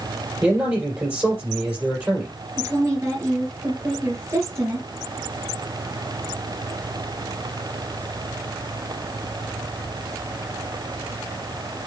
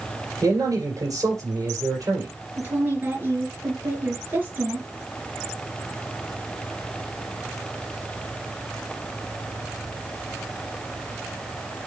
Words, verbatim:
He had not even consulted me as their attorney. He told me that you could put your fist in it.